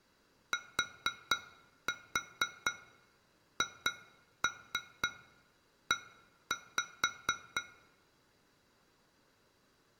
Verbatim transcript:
(no speech)